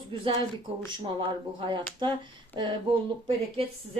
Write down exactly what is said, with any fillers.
Güzel bir kavuşma var bu hayatta. Bolluk, bereket size